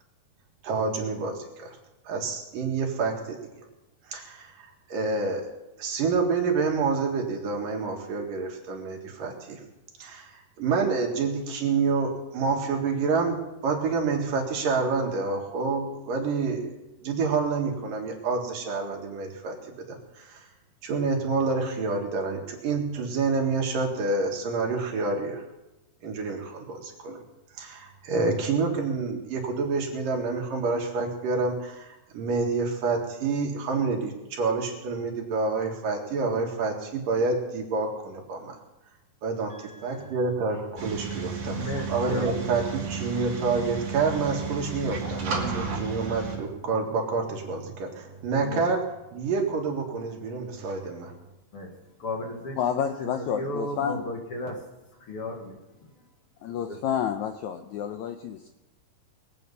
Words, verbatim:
تهاجمی بازی کرد. پس این یه فکت دیگه. سینا بینی به موضع بدید آمه مافیا گرفتم مهدی فتحی. من جدی کیمیو مافیا بگیرم باید بگم مهدی فتحی شهرونده خب، ولی جدی حال نمی کنم یه آدز شهروندی به مهدی فتحی بدم، چون احتمال داره خیاری دارن، چون این تو ذهنم میاد شاید سناریو خیاریه اینجوری میخواد بازی کنه. کیمیو که یک و دو بهش میدم، نمیخوام براش فکت بیارم. مهدی فتحی خانم لیلی چالشتون میدی به آقای فتحی، آقای فتحی باید دیباگ کنه با من، باید آنتی فکت بیاره تا کلش بیفتم. آقای فتحی کیمیو تارگت کرد من از کلش میفتم، چون کیمیو اومد با کارتش بازی کرد، نکرد یک و دو بکنید بیرون به ساید من. قابل ذکر بچه‌ها لطفاً مذاکره است خیار لطفاً بچه‌ها دیالوگای چیز